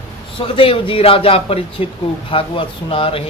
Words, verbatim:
सुखदेव जी राजा परीक्षित को भागवत सुना रहे